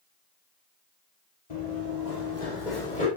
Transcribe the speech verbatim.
(no speech)